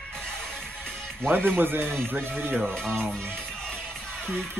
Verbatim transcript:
One of them was in Drake's video. Um,